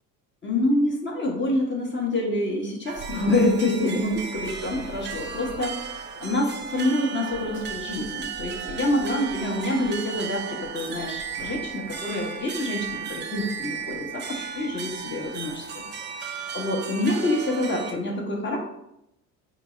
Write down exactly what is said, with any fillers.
Ну, не знаю, больно-то на самом деле и сейчас бывает, то есть я не могу сказать, что оно прошло. Просто нас формирует нас образ жизни. То есть я могла, например, у меня были все загадки такой, знаешь, женщины, которые, есть же женщины, которые в принципе не выходят замуж и живут себе в одиночестве. Вот, у меня были все задатки, у меня такой характер.